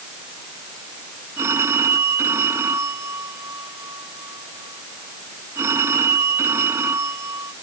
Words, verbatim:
(no speech)